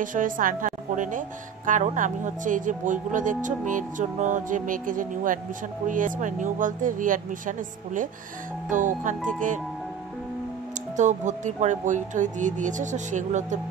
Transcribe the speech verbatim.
fresh হয়ে স্নান টান করে নে, কারণ আমি হচ্ছে এই যে বইগুলো দেখছো মেয়ের জন্য, যে মেয়েকে যে নিউ অ্যাডমিশন করিয়েছে, মানে নিউ বলতে রিঅ্যাডমিশন স্কুলে, তো ওখান থেকে তো ভর্তির পরে বই টই দিয়ে দিয়েছে, তো সেগুলোতে